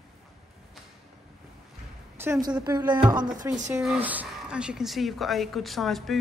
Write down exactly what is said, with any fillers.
In terms of the boot layout on the three series, as you can see, you've got a good sized boot.